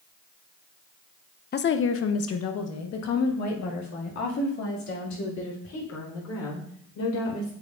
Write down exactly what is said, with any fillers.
As I hear from mister Doubleday, the common white butterfly often flies down to a bit of paper on the ground, no doubt mis-